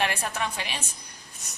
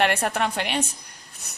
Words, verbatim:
esa transferencia.